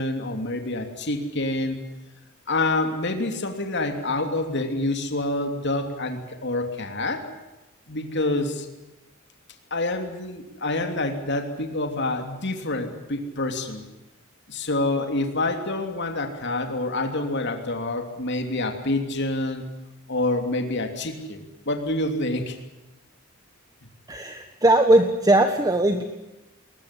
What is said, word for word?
or maybe a chicken, um, maybe something like out of the usual dog and or cat, because I am I am like that big of a different big person. So if I don't want a cat or I don't want a dog, maybe a pigeon or maybe a chicken. What do you think? That would definitely